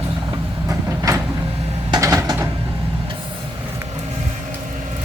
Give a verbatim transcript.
(no speech)